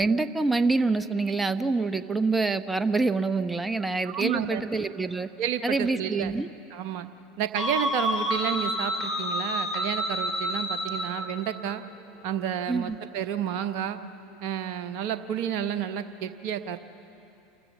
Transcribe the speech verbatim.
வெண்டைக்கா மண்டின்னு ஒண்ணு சொன்னீங்கல்ல, அதுவும் உங்களுடைய குடும்ப பாரம்பரிய உணவுங்களா? ஏன்னா இது ஆமாங்க. கேள்விப்பட்டதே இல்ல இப்டி ஒரு அது எப்டி கேள்விப்பட்டது இல்ல. செய்வீங்க? ஆமா. இந்த கல்யாணக்காரவங்க வீட்லலாம் நீங்க சாப்ட்டுருக்கீங்களா? கல்யாணக்கார வீட்லலாம் பார்த்தீங்கன்னா, வெண்டைக்கா, அந்த ம்ஹ்ம். மொச்சப்பயிறு, மாங்கா, அ நல்லா புளி நல்லா நல்லா கெட்டியா கர